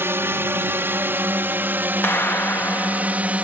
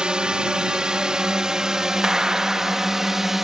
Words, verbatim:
(no speech)